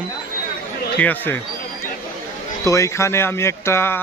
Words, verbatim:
ঠিক আছে। তো এইখানে আমি একটা